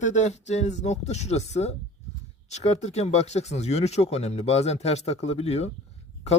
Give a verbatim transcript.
dikkat edeceğiniz nokta şurası. Çıkartırken bakacaksınız. Yönü çok önemli. Bazen ters takılabiliyor.